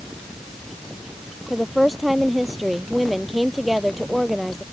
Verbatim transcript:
For the first time in history, women came together to organize